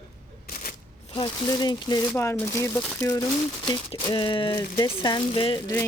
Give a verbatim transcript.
Farklı renkleri var mı diye bakıyorum. Tek e, desen ve renk